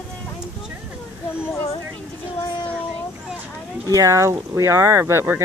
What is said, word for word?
Yeah, we are, but we're gonna